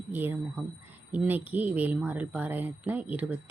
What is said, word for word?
ஏறுமுகம். இன்னைக்கு வேல்மாறல் பாராயணத்தில் இருபத்தி